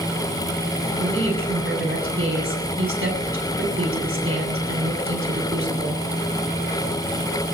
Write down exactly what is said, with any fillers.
Only encountered direct gaze, he stepped quickly to the stand and looked into the crucible.